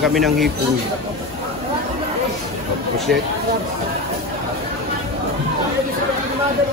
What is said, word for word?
Kami ng hipon. Pusit.